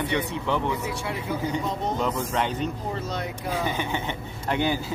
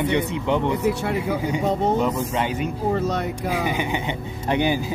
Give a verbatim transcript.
You'll see bubbles. If they try to go get bubbles. Bubbles rising. Or like... Uh, Again.